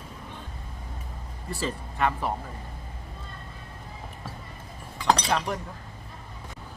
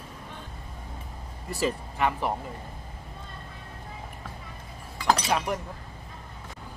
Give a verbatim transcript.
พี่เสิร์ฟชามสองเลยสองชามเบิ้ลครับ